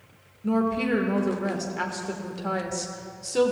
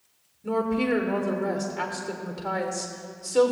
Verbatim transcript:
Nor Peter nor the rest asked of Matthias, still